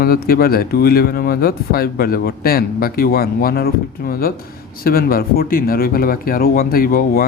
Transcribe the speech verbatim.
মাজত কেইবাৰ যায় টু ইলেভেনৰ মাজত ফাইভ বাৰ যাব টেন বাকী ওৱান ওৱান আৰু ফিফটিৰ মাজত ছেভেন বাৰ ফৰ্টিন আৰু এইফালে বাকী আৰু ওৱান থাকিব ওৱান